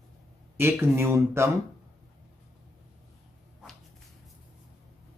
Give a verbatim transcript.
एक न्यूनतम